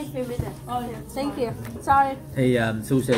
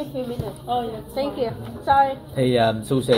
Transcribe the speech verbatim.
A few minutes. Oh, yeah. Thank you. Sorry. Thì um, sushi